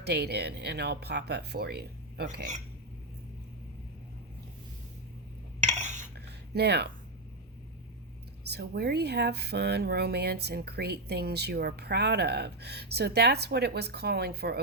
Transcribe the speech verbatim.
date in and I'll pop up for you. Okay. Now, so where you have fun, romance, and create things you are proud of. So that's what it was calling for